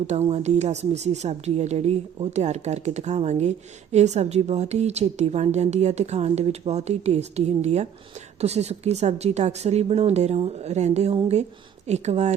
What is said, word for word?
ਤਾਊਆਂ ਦੀ ਰਸਮਿਸੀ ਸਬਜ਼ੀ ਹੈ ਜਿਹੜੀ ਉਹ ਤਿਆਰ ਕਰਕੇ ਦਿਖਾਵਾਂਗੇ। ਇਹ ਸਬਜ਼ੀ ਬਹੁਤ ਹੀ ਛੇਤੀ ਬਣ ਜਾਂਦੀ ਹੈ ਤੇ ਖਾਣ ਦੇ ਵਿੱਚ ਬਹੁਤ ਹੀ ਟੇਸਟੀ ਹੁੰਦੀ ਆ। ਤੁਸੀਂ ਸੁੱਕੀ ਸਬਜ਼ੀ ਤਾਂ ਅਕਸਰ ਹੀ ਬਣਾਉਂਦੇ ਰਹਿੰਦੇ ਹੋਵੋਗੇ। ਇੱਕ ਵਾਰ